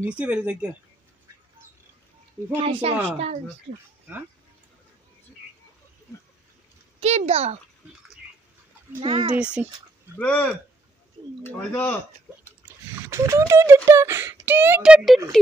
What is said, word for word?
Nisti verecek. Ha? Tidak. Desi. Be. Ayda.